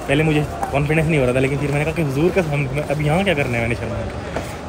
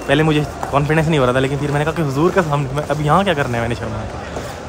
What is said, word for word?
पहले मुझे कॉन्फिडेंस नहीं हो रहा था, लेकिन फिर मैंने कहा कि हुजूर का सामने मैं अब यहाँ क्या करना है, मैंने शर्मा